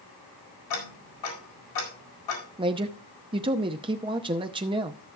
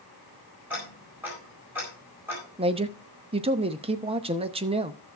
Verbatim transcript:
Major, you told me to keep watch and let you know.